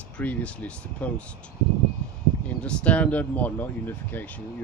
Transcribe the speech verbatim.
previously supposed. In the standard modular unification,